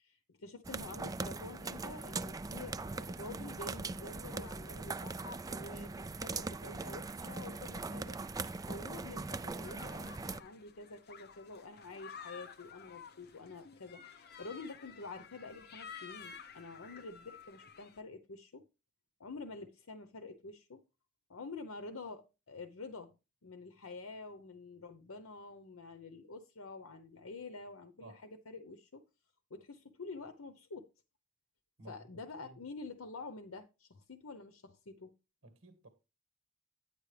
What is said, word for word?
اكتشفت إن أكتر إن الراجل بياخد جزء مع المسؤولية وهو أنا عندي كذا كذا كذا وأنا عايش حياتي وأنا مبسوط وأنا كذا. الراجل ده كنت عارفاه بقالي خمس سنين، أنا عمر الضحكة ما شفتها فرقت وشه، عمر ما الابتسامة فرقت وشه، عمر ما رضا الرضا من الحياة ومن ربنا وعن الأسرة وعن العيلة وعن كل صح حاجة فارق وشه، وتحسه طول الوقت مبسوط. فده مظبوط. بقى مين اللي طلعه من ده؟ شخصيته ولا مش شخصيته؟ أكيد طبعا.